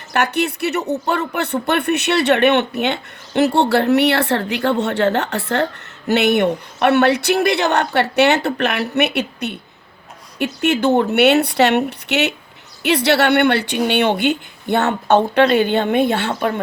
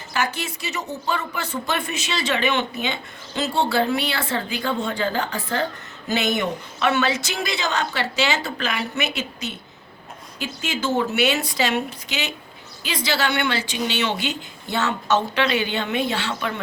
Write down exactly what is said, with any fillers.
ताकि इसके जो ऊपर ऊपर सुपरफिशियल जड़ें होती हैं उनको गर्मी या सर्दी का बहुत ज़्यादा असर नहीं हो। और मल्चिंग भी जब आप करते हैं तो प्लांट में इतनी इतनी दूर मेन स्टेम्स के इस जगह में मल्चिंग नहीं होगी, यहाँ आउटर एरिया में यहाँ पर